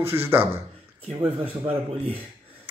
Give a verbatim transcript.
που συζητάμε. Και εγώ ευχαριστώ πάρα πολύ.